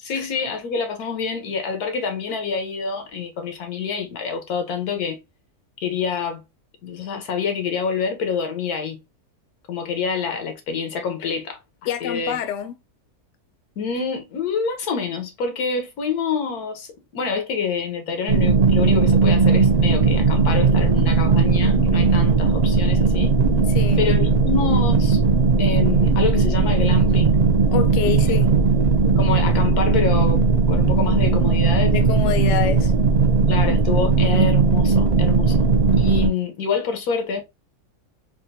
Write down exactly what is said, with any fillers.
Sí, sí, así que la pasamos bien y al parque también había ido eh, con mi familia y me había gustado tanto que quería, o sea, sabía que quería volver, pero dormir ahí, como quería la, la experiencia completa. Y Así de, acamparon. mm, más o menos, porque fuimos, bueno, viste que en el Tayrona lo lo único que se puede hacer es medio que acampar o estar en una cabaña, que no hay tantas opciones así, Sí. pero hicimos en algo que se llama glamping, Ok, sí. como acampar pero con un poco más de comodidades. De comodidades. Claro, estuvo hermoso, hermoso. Y igual por suerte,